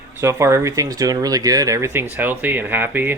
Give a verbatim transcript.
So far everything's doing really good, everything's healthy and happy.